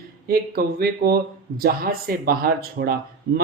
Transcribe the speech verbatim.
एक कौवे को जहाज से बाहर छोड़ा।